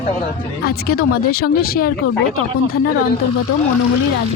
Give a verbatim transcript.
আজকে তোমাদের সঙ্গে শেয়ার করব তপন থানার অন্তর্গত মনোহলি রাজ